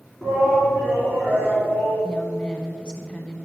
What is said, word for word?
Young men